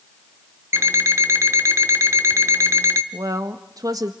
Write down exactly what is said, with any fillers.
Well, it was a